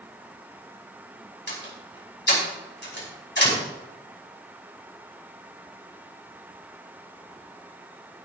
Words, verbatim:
(no speech)